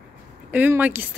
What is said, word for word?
Evin magister